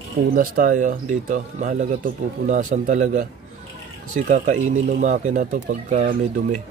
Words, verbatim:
punas tayo dito. Mahalaga to, pupunasan talaga. Kasi kakainin ng makina to pagka may dumi.